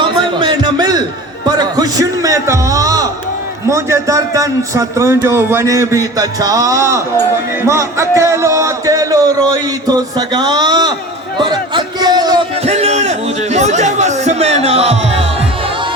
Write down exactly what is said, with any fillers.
अमन में न मिल पर खुशियुनि में त मुझे दर्दन सतों जो वने भी तछा मां अकेलो अकेलो रोई तो सगा पर अकेलो खिलण मुझे बस में ना।